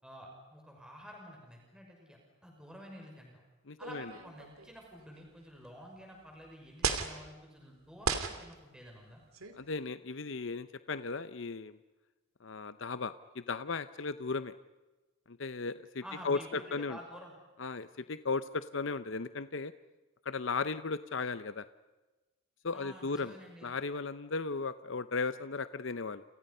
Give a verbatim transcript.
ఆహ్, ఒక ఆహారం మనకు నచ్చినట్టయితే ఎంత దూరమైనా ఎళ్లి తింటాం. అలా నిజమే అండి. మీకు నచ్చిన ఫుడ్‌ని కొంచెం లాంగ్ అయినా పర్లేదు ఎళ్లి తిందామని కొంచెం దూరంగా తిన్న ఫుడ్ ఏదైనా ఉందా? See, అదే నే ఇవిది నేను చెప్పాను గదా! ఈ ఆహ్, దాబా. ఈ దాబా యాక్చువల్‌గా దూరమే. అంటే సిటీకి ఆహా! మీ ఊరు నుండి ఔట్‌స్కట్స్‌లోనే చాలా ఉంటుంది. దూరం. ఆ! సిటీకి ఔట్‌స్కట్స్‌లోనే ఉంటది. ఎందుకంటే అక్కడ లారీలు గూడా వచ్చి ఆగాలి గదా! సో, ఆ! అది దూరం. నిజమేనండి. లారీ వాళ్ళందరూ అక్ డ్రైవర్స్ అందరూ అక్కడ తినేవాళ్ళు.